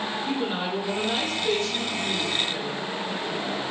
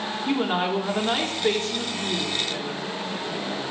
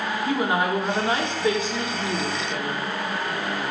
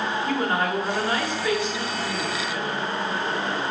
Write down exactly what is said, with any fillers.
You and I will have a nice basement view together.